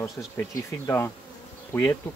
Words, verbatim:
específic de Puieto